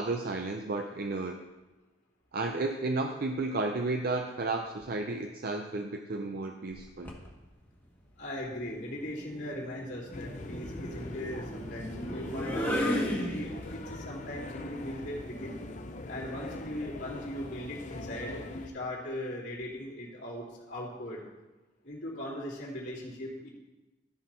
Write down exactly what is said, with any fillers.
as a silence but inert. And if enough people cultivate that, perhaps society itself will become more peaceful. I agree. Meditation uh, reminds us that peace isn't uh, sometimes quiet. It- It's sometimes only built within. And once we, once you build it inside, you start uh, radiating it out outward into conversation, relationship,